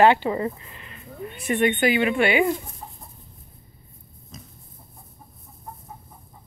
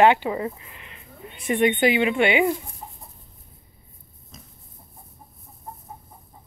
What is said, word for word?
Back to her. She's like, so you want to play?